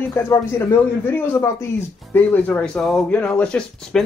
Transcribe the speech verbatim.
You guys have already seen a million videos about these Beyblades already, so, you know, let's just spin